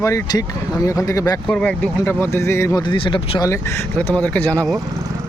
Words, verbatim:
বাড়ি ঠিক আমি ওখান থেকে ব্যাক করবো এক দু ঘন্টার মধ্যে যদি এর মধ্যে দিয়ে সেটা চলে তাহলে তোমাদেরকে জানাবো।